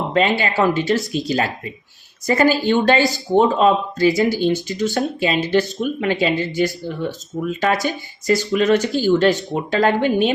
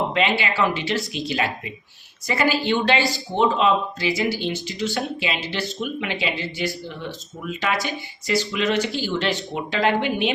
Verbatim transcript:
Bank account details কী কী লাগবে। সেখানে UDISE code of present institution candidate school, মানে candidate যে স্কুলটা আছে সেই স্কুলে রয়েছে কি ইউডাইস কোডটা লাগবে। নেম